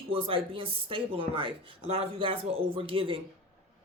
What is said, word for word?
equals like being stable in life. A lot of you guys were overgiving.